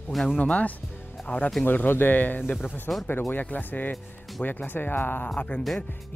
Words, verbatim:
un alumno más. Ahora tengo el rol de, de profesor, pero voy a clase, voy a, clase a aprender.